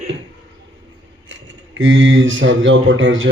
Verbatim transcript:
की सातगाव पठारच्या